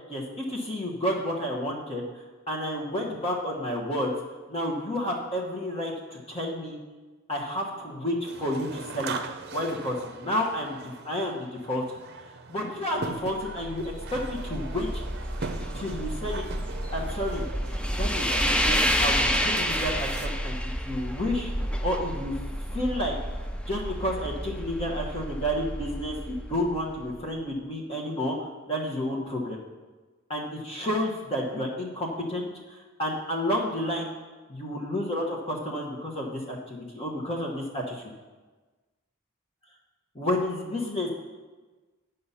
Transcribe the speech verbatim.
Yes, if you see you got what I wanted and I went back on my words, now you have every right to tell me I have to wait for you to sell it. Why? Because now I'm I am the defaulter. But you are defaulting and you expect me to wait till you sell it. I'm sorry. Then I will take legal action, and if you wish or if you feel like just because I take legal action regarding business, you don't want to be friends with me anymore, that is your own problem. And it shows that you are incompetent, and along the line, you will lose a lot of customers because of this activity or because of this attitude. When it's business,